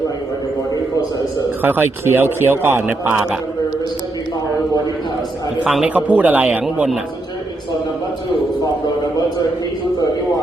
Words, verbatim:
ค่อยๆเคี้ยวเคี้ยวก่อนในปากอ่ะฟังนี่เขาพูดอะไรอ่ะข้างบนอ่ะ